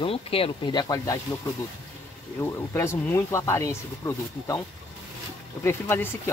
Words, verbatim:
Eu não quero perder a qualidade do meu produto. Eu, eu prezo muito a aparência do produto. Então, eu prefiro fazer isso aqui,